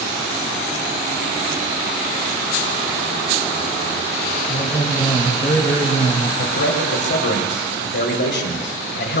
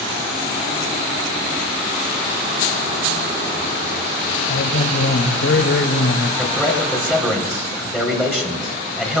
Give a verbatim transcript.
Where are the submarines, their relations?